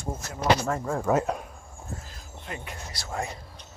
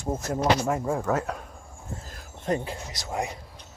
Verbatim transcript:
walking along the main road, right? I think this way.